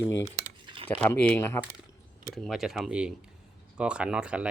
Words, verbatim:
ที่มีจะทำเองนะครับถึงว่าจะทำเองก็ขันน็อตขันอะไร